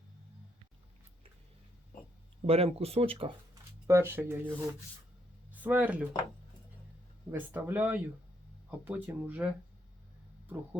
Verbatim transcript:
Беремо кусочка. Перше я його сверлю, виставляю, а потім уже проходжу.